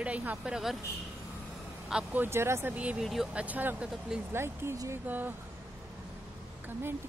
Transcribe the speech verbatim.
यहाँ पर अगर आपको जरा सा भी ये वीडियो अच्छा लगता तो प्लीज लाइक कीजिएगा, कमेंट